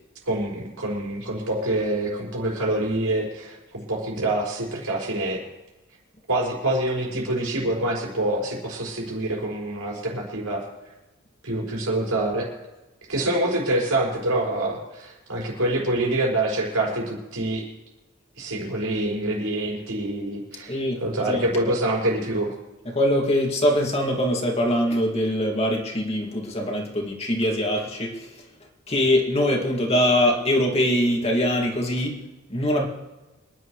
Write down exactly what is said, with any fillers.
con, con- con poche, con poche calorie, con pochi grassi, perché alla fine quasi, quasi ogni tipo di cibo ormai si può, si può sostituire con un'alternativa più, più salutare, che sono molto interessanti, però anche quelli poi lì devi andare a cercarti tutti i singoli ingredienti Sì, salutari, che poi esatto. costano anche di più. È quello che ci sto pensando quando stai parlando del vari cibi, appunto stiamo parlando tipo di cibi asiatici, che noi appunto da europei, italiani, così, non,